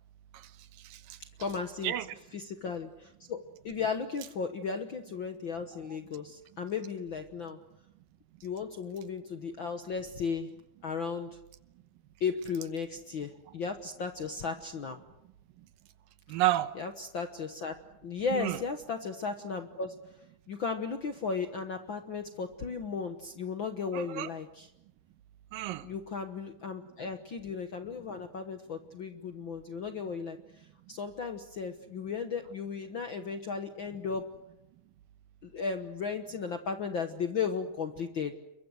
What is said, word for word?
Come and see it Yeah. physically. So if you are looking for if you are looking to rent a house in Lagos, and maybe like now you want to move into the house, let's say around April next year, you have to start your search now. You Now, have to start your search. Yes, you hmm, have to start your search now, because you can be looking for a, an apartment for three months. You will not get what you like. hmm, You can be, um, I kid you, you can be looking for an apartment for three good months. You will not get what you like. Sometimes, self, you will end up, you will now eventually end up um renting an apartment that they've not even completed.